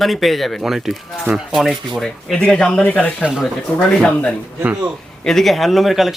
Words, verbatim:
জামদানি পেয়ে যাবেন এক আশি হুম এক আশি করে। এদিকে জামদানি কালেকশন রয়েছে, টোটালি জামদানি। এদিকে হ্যান্ডলুমের কালেকশন